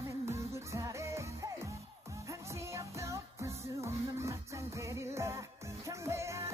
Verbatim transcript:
누구 차례 한치 앞도 풀 수 없는 막장 게릴라 담배